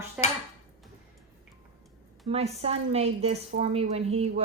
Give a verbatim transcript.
that. My son made this for me when he was